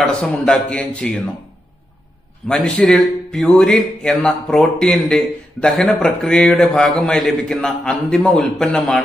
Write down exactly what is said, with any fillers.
തടസ്സമുണ്ടാക്കുകയും ചെയ്യുന്നു. മനുഷ്യരിൽ പ്യൂരിൻ എന്ന പ്രോട്ടീന്റെ ദഹന പ്രക്രിയയുടെ ഭാഗമായി ലഭിക്കുന്ന അന്തിമ ഉൽപ്പന്നമാണ്